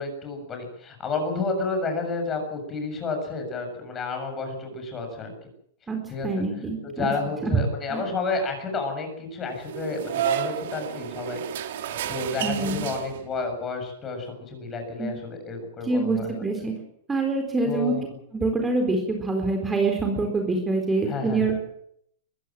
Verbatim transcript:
একটু মানে আমার বন্ধু-বান্ধবরা দেখা যায় যে আপু ত্রিশ ও আছে যার মানে আমার বয়সে চব্বিশ ও আছে আরকি। আচ্ছা, ঠিক তাই আছে? নাকি? তো যারা আচ্ছা, আচ্ছা। হচ্ছে মানে আমরা সবাই একসাথে অনেক কিছু একসাথে মানে বড় হয়েছি তো আরকি সবাই। তো দেখা হুম, হুম। যাচ্ছে যে অনেক বয় বয়স-টয়স সবকিছু হুম। মিলায়-টিলায় আসলে এরকম করে জি, বড় বুঝতে হওয়া হচ্ছে। পেরেছি। আর ছেলেদের মধ্যে তো এই সম্পর্কটা আরো বেশি ভালো হয়। ভাইয়ের সম্পর্ক বেশি হয় যে হ্যাঁ, হ্যাঁ, সিনিয়র হ্যাঁ।